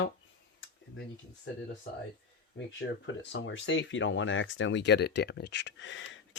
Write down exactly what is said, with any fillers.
and then you can set it aside. Make sure to put it somewhere safe. You don't want to accidentally get it damaged.